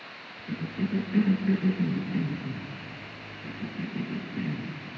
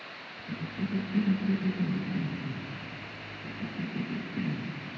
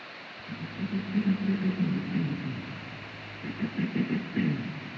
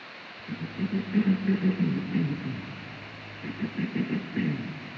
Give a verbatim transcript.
(no speech)